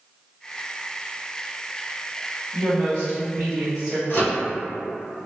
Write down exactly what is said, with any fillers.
Your most convenient circle.